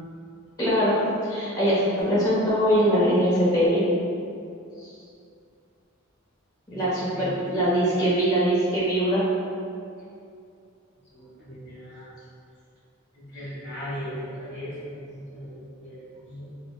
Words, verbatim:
Claro, ella se presentó hoy en el, en el C P I, la super, la disque, vi- la disque viuda. Eso tenía, tenía el nadie detrás de eso, tenía mucha gente alrededor.